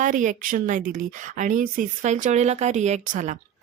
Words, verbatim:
का रिॲक्शन नाही दिली आणि सीजफायरच्या वेळेला का रिॲक्ट झाला.